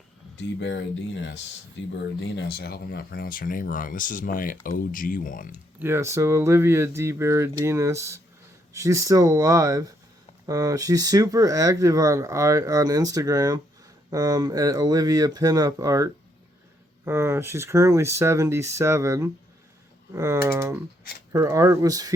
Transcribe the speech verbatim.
DeBerardinas. DeBerardinas. I hope I'm not pronouncing her name wrong. This is my O G one. Yeah, so Olivia DeBerardinas. She's still alive. Uh, she's super active on on Instagram um, at Olivia Pinup Art. Uh, she's currently seventy-seven. Um, her art was